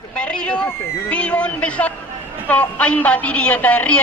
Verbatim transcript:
Berriro, Bilbon bezalako hainbat hiri eta herri